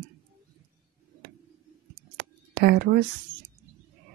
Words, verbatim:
Terus